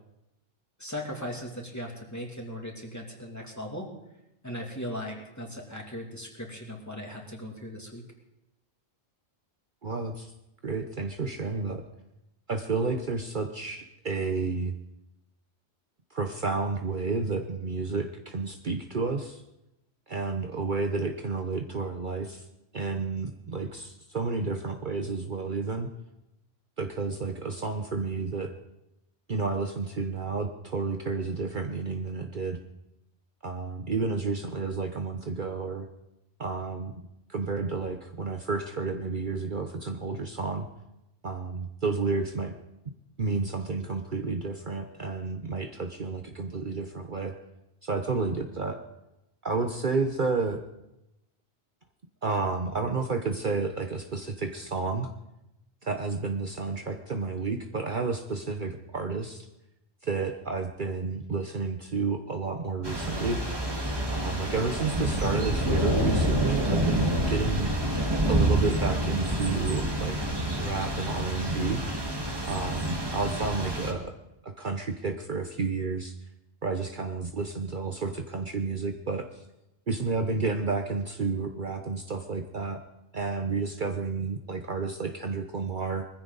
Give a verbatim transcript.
sacrifices that you have to make in order to get to the next level. And I feel like that's an accurate description of what I had to go through this week. Wow, that's great. Thanks for sharing that. I feel like there's such a profound way that music can speak to us and a way that it can relate to our life in like so many different ways as well, even because like a song for me that, you know, I listen to now totally carries a different meaning than it did um, even as recently as like a month ago, or um, compared to like when I first heard it maybe years ago. If it's an older song, um, those lyrics might mean something completely different and might touch you in like a completely different way. So I totally get that. I would say that um, I don't know if I could say like a specific song that has been the soundtrack to my week, but I have a specific artist that I've been listening to a lot more recently. Um, like ever since the start of this year, recently I've been getting a little bit back into like rap and R and B. Um, I was on like a, a country kick for a few years where I just kind of listened to all sorts of country music, but recently I've been getting back into rap and stuff like that and rediscovering like artists like Kendrick Lamar,